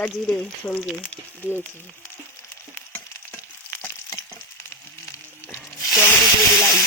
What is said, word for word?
জিরে সঙ্গে দিয়েছি, টমেটো দিয়ে দিলাম।